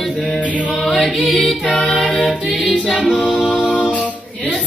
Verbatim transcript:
Demo agita e tisamo.